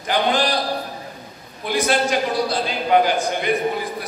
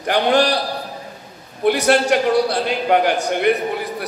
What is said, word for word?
त्यामुळं पोलिसांच्याकडून अनेक भागात सगळेच पोलीस